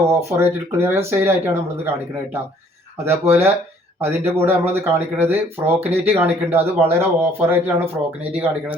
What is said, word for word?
Offer റേറ്റിൽ clearance സെയിലായിട്ടാണ് നമ്മളിത് കാണിക്കുന്നത് കേട്ടോ. അതേപോലെ അതിൻ്റെ കൂടെ നമ്മളത് കാണിക്കുന്നത് ഫ്രോക്ക് നൈറ്റ് കാണിക്കുന്നുണ്ട്. അത് വളരെ ഓഫർ റേറ്റിലാണ് ഫ്രോക്ക് നൈറ്റ് കാണിക്കുന്നത്.